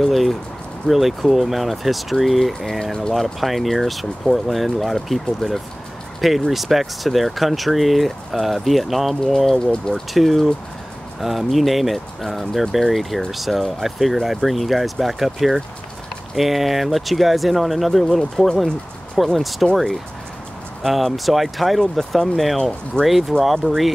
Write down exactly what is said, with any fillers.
Really, really cool amount of history and a lot of pioneers from Portland, a lot of people that have paid respects to their country, uh, Vietnam War, World War Two, um, you name it, um, they're buried here. So I figured I'd bring you guys back up here and let you guys in on another little Portland, Portland story. Um, so I titled the thumbnail Grave Robbery